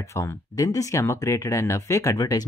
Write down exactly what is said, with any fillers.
platform. Then the scammer created a fake advertisement